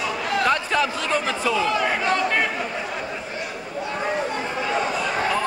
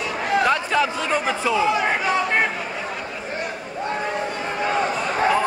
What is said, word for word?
Ganz klar am Trikot bezogen.